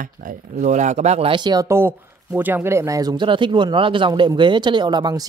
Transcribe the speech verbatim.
Đấy, rồi là các bác lái xe ô tô mua cho em cái đệm này dùng rất là thích luôn. Nó là cái dòng đệm ghế chất liệu là bằng